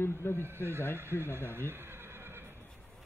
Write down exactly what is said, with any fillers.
L'homme historique, Trill l'an dernier.